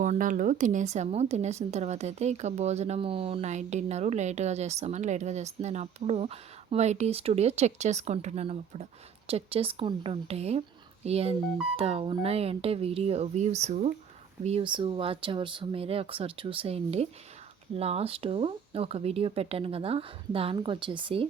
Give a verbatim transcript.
బోండాలు తినేసాము. తినేసిన తర్వాత అయితే ఇక భోజనము నైట్ డిన్నరు లేట్గా చేస్తామని లేట్గా చేస్తుంది. నేను అప్పుడు వైటీ స్టూడియో చెక్ చేసుకుంటున్నాను. అప్పుడు చెక్ చేసుకుంటుంటే ఎంత ఉన్నాయంటే video views views watch hours మీరే ఒకసారి చూసేయండి. లాస్ట్ ఒక వీడియో పెట్టాను కదా, దానికి వచ్చేసి